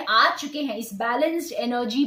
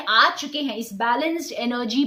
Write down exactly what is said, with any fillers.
आ चुके हैं इस बैलेंस्ड एनर्जी